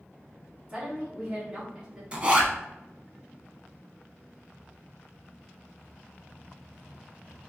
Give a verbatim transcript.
Suddenly, we heard a knock at the door.